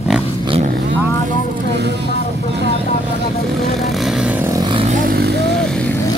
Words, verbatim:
Along with the